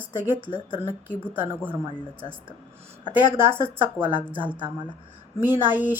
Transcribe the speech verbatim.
नसतं घेतलं तर नक्की भूतानं घोरमाडलंच असतं. आता एकदा असंच चकवा लाग झालतं आम्हाला. मी नाही